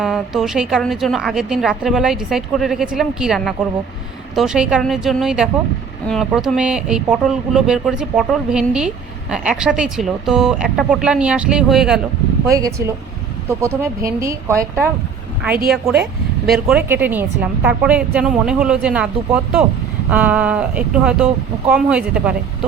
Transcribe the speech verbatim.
তো সেই কারণের জন্য আগের দিন রাত্রেবেলায় ডিসাইড করে রেখেছিলাম কি রান্না করব। তো সেই কারণের জন্যই দেখো প্রথমে এই পটলগুলো বের করেছি। পটল ভেন্ডি একসাথেই ছিল, তো একটা পোটলা নিয়ে আসলেই হয়ে গেল হয়ে গেছিলো। তো প্রথমে ভেন্ডি কয়েকটা আইডিয়া করে বের করে কেটে নিয়েছিলাম। তারপরে যেন মনে হলো যে না দুপদ তো একটু হয়তো কম হয়ে যেতে পারে, তো